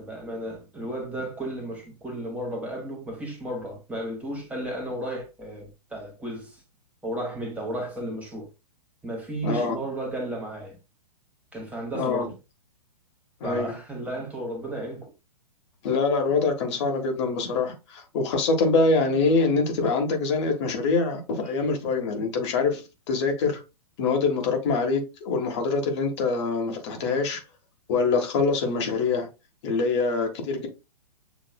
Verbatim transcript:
بأمانة الواد ده كل مش كل مرة بقابله، مفيش مرة ما قابلتوش قال لي أنا ورايح آه، بتاع كويز أو رايح ميد أو رايح أسلم مشروع. مفيش اه مرة جلة معايا. كان في هندسة اه برضه. ايوه. فلا انتوا ربنا يعينكم. لا لا، الوضع كان صعب جدا بصراحة، وخاصة بقى يعني ايه ان انت تبقى عندك زنقة مشاريع في ايام الفاينل، انت مش عارف تذاكر المواد المتراكمة عليك والمحاضرات اللي انت ما فتحتهاش، ولا تخلص المشاريع اللي هي كتير